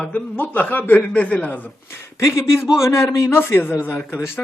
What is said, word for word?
mutlaka bölünmesi lazım. Peki biz bu önermeyi nasıl yazarız arkadaşlar?